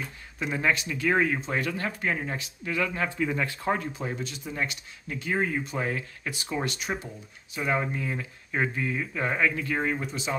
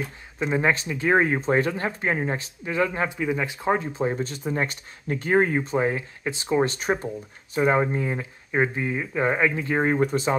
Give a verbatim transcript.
then the next Nagiri you play, it doesn't have to be on your next, it doesn't have to be the next card you play, but just the next Nagiri you play, its score is tripled. So that would mean it would be uh, Egg Nagiri with Wasabi